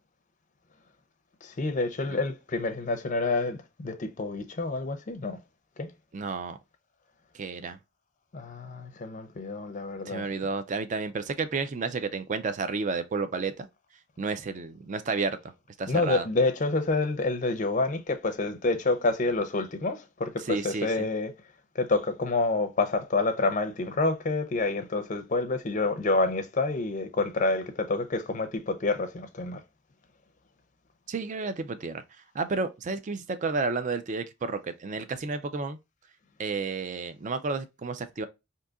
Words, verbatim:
Sí, de hecho el, el primer gimnasio no era de, de tipo bicho o algo así, ¿no? ¿Qué? No, ¿qué era? Ay, se me olvidó, la Se me verdad. olvidó, a mí también, pero sé que el primer gimnasio que te encuentras arriba de Pueblo Paleta no es el, no está abierto, está No, de, cerrado. de hecho ese es el, el de Giovanni, que pues es de hecho casi de los últimos, porque Sí, pues sí, sí. ese te toca como pasar toda la trama del Team Rocket y ahí entonces vuelves y Gio- Giovanni está y eh, contra el que te toca que es como de tipo tierra, si no estoy mal. Sí, creo que era tipo tierra. Ah, pero, ¿sabes qué me hiciste acordar hablando del t- equipo Rocket? En el casino de Pokémon, eh, no me acuerdo cómo se activa.